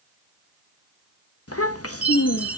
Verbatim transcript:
Taxi.